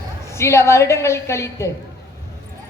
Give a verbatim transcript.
சில வருடங்கள் கழித்து